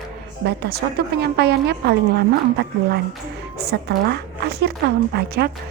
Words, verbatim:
Batas waktu penyampaiannya paling lama empat bulan. Setelah akhir tahun pajak,